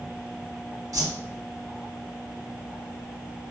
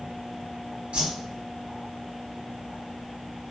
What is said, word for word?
(no speech)